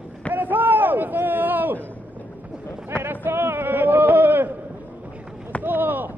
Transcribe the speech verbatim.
Hey, that's all! Hey, that's all!